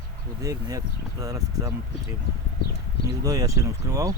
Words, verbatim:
Холодильник, як зараз саме потрібно. Гніздо я ще не вскривав.